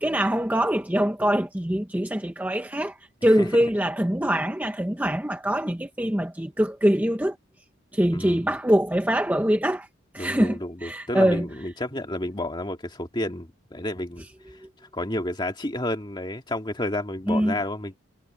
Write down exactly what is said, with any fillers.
cái nào không có thì chị không coi, thì chị chuyển sang chị coi cái khác. Trừ phi là thỉnh thoảng nha, thỉnh thoảng mà có những cái phim mà chị cực kỳ yêu thích thì chị bắt buộc phải phá vỡ quy tắc. Đúng đúng đúng, đúng. Tức là ừ. mình mình chấp nhận là mình bỏ ra một cái số tiền đấy để mình có nhiều cái giá trị hơn đấy trong cái thời gian mà mình bỏ ừ. ra, đúng không? Mình